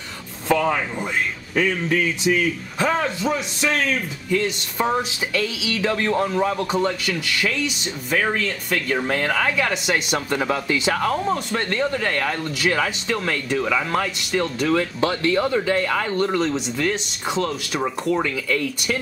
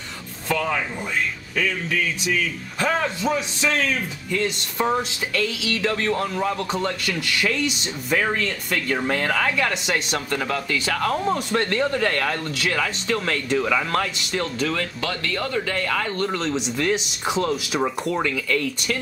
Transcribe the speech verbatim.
Finally, M D T has received his first A E W Unrivaled Collection Chase variant figure, man. I gotta say something about these. I almost made, the other day, I legit, I still may do it. I might still do it, but the other day, I literally was this close to recording a ten